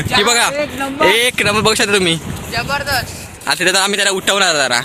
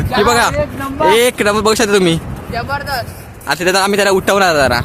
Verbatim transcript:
की बघा एक नंबर बघू शकता तुम्ही, जबरदस्त. आता आम्ही त्याला उठवणार जरा.